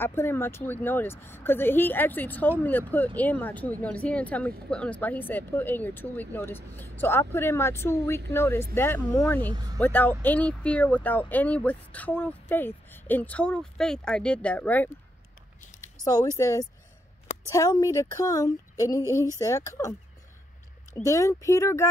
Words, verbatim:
I put in my two week notice. Because he actually told me to put in my two week notice. He didn't tell me to put on the spot. He said, put in your two week notice. So I put in my two week notice that morning without any fear, without any, with total faith. In total faith, I did that, right? So he says, tell me to come. And he, and he said, come. Then Peter got